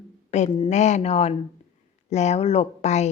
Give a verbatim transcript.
เป็นแน่นอนแล้วหลบไป